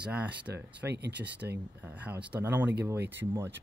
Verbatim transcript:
disaster. It's very interesting uh, how it's done. I don't want to give away too much.